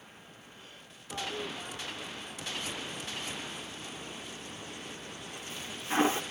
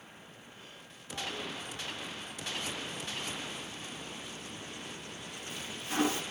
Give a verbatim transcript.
(no speech)